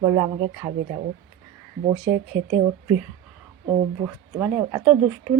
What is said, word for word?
বললো আমাকে খাবি দাও। ও বসে খেতে ওর ও মানে এত দুষ্টু